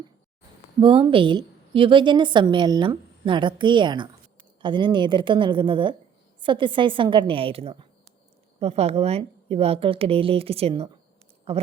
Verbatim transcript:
ബോംബെയിൽ യുവജന സമ്മേളനം നടക്കുകയാണ്. അതിന് നേതൃത്വം നൽകുന്നത് സത്യസായി സംഘടനയായിരുന്നു. അപ്പോൾ ഭഗവാൻ യുവാക്കൾക്കിടയിലേക്ക് ചെന്നു. അവർ